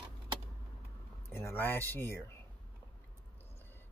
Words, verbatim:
in the last year,